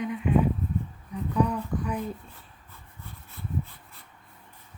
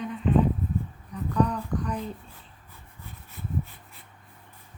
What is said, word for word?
นะคะแล้วก็ค่อย